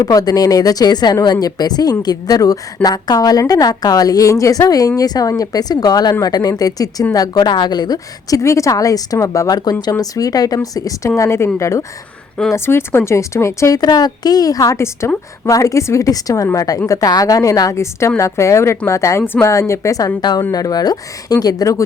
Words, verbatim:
అయిపోద్ది నేను ఏదో చేశాను అని చెప్పేసి. ఇంకిద్దరు నాకు కావాలంటే నాకు కావాలి, ఏం చేసావు ఏం చేసావు అని చెప్పేసి గోల్ అనమాట. నేను తెచ్చి ఇచ్చిన దాకా కూడా ఆగలేదు. చిద్వికి చాలా ఇష్టం అబ్బా, వాడు కొంచెం స్వీట్ ఐటమ్స్ ఇష్టంగానే తింటాడు, స్వీట్స్ కొంచెం ఇష్టమే. చైత్రకి హాట్ ఇష్టం, వాడికి స్వీట్ ఇష్టం అనమాట. ఇంకా తాగానే నాకు ఇష్టం, నాకు ఫేవరెట్ మా, థ్యాంక్స్ మా అని చెప్పేసి అంటా ఉన్నాడు వాడు. ఇంకిద్దరు